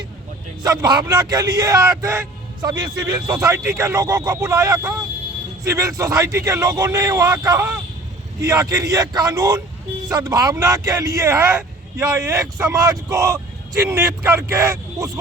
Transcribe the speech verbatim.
सद्भावना के लिए आए थे। सभी सिविल सोसाइटी के लोगों को बुलाया था। सिविल सोसाइटी के लोगों ने वहाँ कहा कि आखिर ये कानून सद्भावना के लिए है या एक समाज को चिन्हित करके उसको